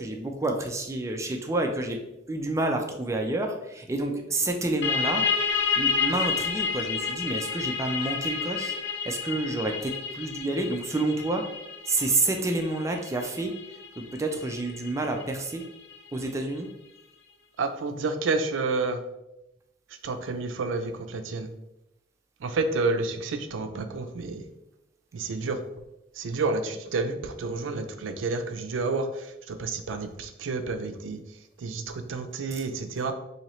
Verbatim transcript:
j'ai beaucoup apprécié chez toi et que j'ai eu du mal à retrouver ailleurs. Et donc cet élément-là m'a intrigué, quoi. Je me suis dit, mais est-ce que j'ai pas manqué le coche? Est-ce que j'aurais peut-être plus dû y aller? Donc selon toi, c'est cet élément-là qui a fait que peut-être j'ai eu du mal à percer aux États-Unis? Ah, pour dire cash, euh, je tanquerais mille fois ma vie contre la tienne. En fait, euh, le succès, tu t'en rends pas compte, mais, mais c'est dur. C'est dur, là, tu t'as vu pour te rejoindre, là, toute la galère que j'ai dû avoir. Je dois passer par des pick-up avec des, des vitres teintées, et cetera.